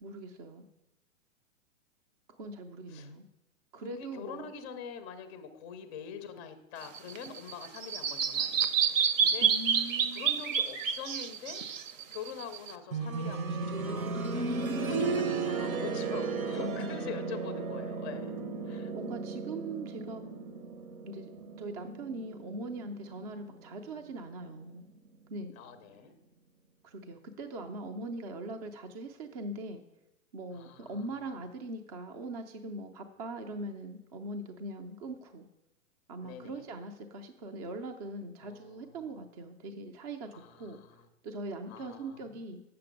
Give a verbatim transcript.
모르겠어요. 그건 잘 모르겠네요. 그래도 그리고 결혼하기 전에 만약에 뭐 거의 매일 전화했다 그러면 엄마가 삼 일에 한 번 전화해요. 근데 음. 그런 적이 없었는데 결혼하고 나서 삼 일에 한 번씩 전화해요. 그렇죠. 그래서 여쭤보는 거예요. 네. 뭔가 지금 제가 이제 저희 남편이 어머니한테 전화를 막 자주 하진 않아요. 근데 아, 네. 그러게요. 그때도 아마 어머니가 연락을 자주 했을 텐데 뭐 아. 엄마랑 아들이니까 어 나 지금 뭐 바빠 이러면은 어머니도 그냥 끊고 아마 네네. 그러지 않았을까 싶어요. 근데 연락은 자주 했던 것 같아요. 되게 사이가 좋고 아. 또 저희 남편 아. 성격이